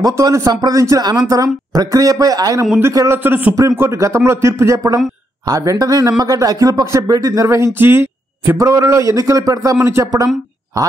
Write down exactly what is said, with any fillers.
ప్రభుత్వాన్ని సంప్రదించిన అనంతరం ప్రక్రియపై ఆయన ముందుకెళ్లొచ్చని సుప్రీంకోర్టు గతంలో తీర్పు చెప్పడం, ఆ వెంటనే నిమ్మగడ్డ అఖిలపక్ష భేటీ నిర్వహించి ఫిబ్రవరిలో ఎన్నికలు పెడతామని చెప్పడం, ఆ